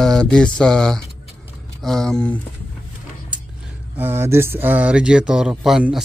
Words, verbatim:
uh, this uh, um, uh, this uh, radiator fan